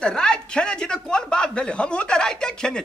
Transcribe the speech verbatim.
रात खेने छी तो कोन बात भेले हम हो त राते खेने